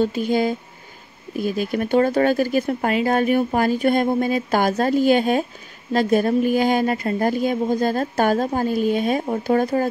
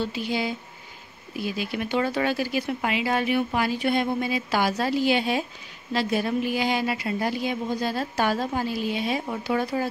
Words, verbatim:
होती है। ये देखिए मैं थोड़ा थोड़ा करके इसमें पानी डाल रही हूँ। पानी जो है वो मैंने ताज़ा लिया है, ना गर्म लिया है ना ठंडा लिया है, बहुत ज़्यादा ताज़ा पानी लिया है और थोड़ा थोड़ा